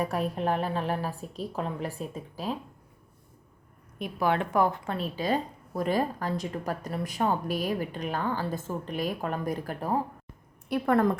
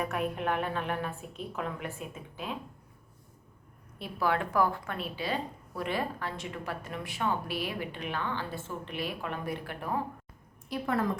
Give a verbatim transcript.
கைகளால் நல்லா நசுக்கி குழம்புல சேர்த்துக்கிட்டேன். இப்போ அடுப்பை ஆஃப் பண்ணிவிட்டு ஒரு அஞ்சு டு பத்து நிமிஷம் அப்படியே விட்டுடலாம். அந்த சூட்டிலேயே குழம்பு இருக்கட்டும். இப்போ நமக்கு